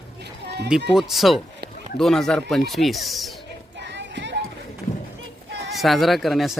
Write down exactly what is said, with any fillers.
दीपोत्सव दोन हजार पंचवीस साजरा करण्यासाठी